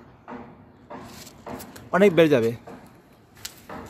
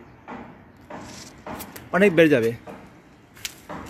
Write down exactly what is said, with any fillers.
অনেক বেড়ে যাবে।